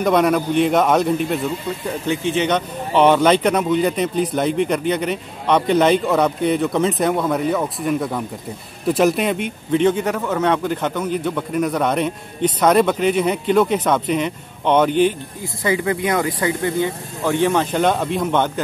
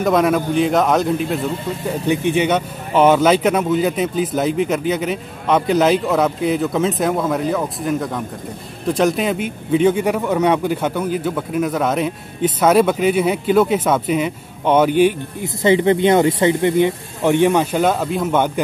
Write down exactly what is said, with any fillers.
दबाना ना भूलिएगा, आल घंटी पे ज़रूर क्लिक कीजिएगा और लाइक करना भूल जाते हैं, प्लीज़ लाइक भी कर दिया करें। आपके लाइक और आपके जो कमेंट्स हैं वो हमारे लिए ऑक्सीजन का काम करते हैं। तो चलते हैं अभी वीडियो की तरफ और मैं आपको दिखाता हूँ। ये जो बकरे नज़र आ रहे हैं ये सारे बकरे जो हैं किलो के हिसाब से हैं और ये इस साइड पर भी हैं और इस साइड पर भी हैं और ये माशाल्लाह अभी हम बात कर